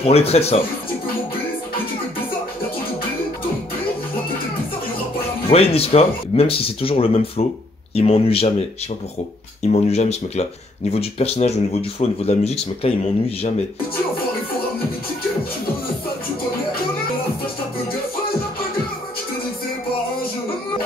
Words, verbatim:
On les traite ça. Vous voyez Niska, même si c'est toujours le même flow, il m'ennuie jamais. Je sais pas pourquoi. Il m'ennuie jamais ce mec-là. Au niveau du personnage, au niveau du flow, au niveau de la musique, ce mec-là, il m'ennuie jamais.